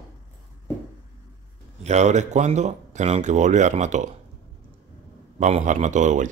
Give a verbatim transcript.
Y ahora es cuando tenemos que volver a armar todo. Vamos a armar todo de vuelta.